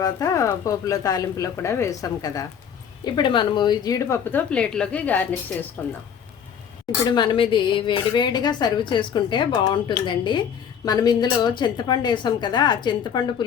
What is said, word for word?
తర్వాత పోపులో తాలింపులో కూడా వేసాం కదా. ఇప్పుడు మనము ఈ జీడిపప్పుతో ప్లేట్లోకి గార్నిష్ చేసుకుందాం. ఇప్పుడు మనం ఇది వేడివేడిగా సర్వ్ చేసుకుంటే బాగుంటుందండి. మనం ఇందులో చింతపండు వేసాం కదా, ఆ చింతపండు